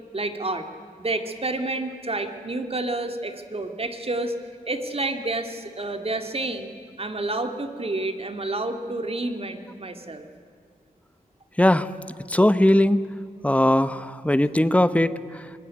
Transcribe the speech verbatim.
like art. They experiment, try new colors, explore textures. It's like they're, s- uh, they're saying, I'm allowed to create, I'm allowed to reinvent myself. Yeah, it's so healing uh, when you think of it.